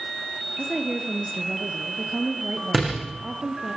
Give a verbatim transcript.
As I hear from Mister Weatherby, the common white larvae often fly